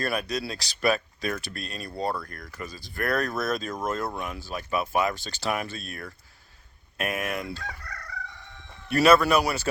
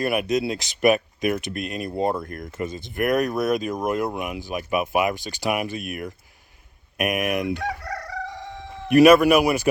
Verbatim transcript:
And I didn't expect there to be any water here because it's very rare the arroyo runs, like about five or six times a year. And you never know when it's going to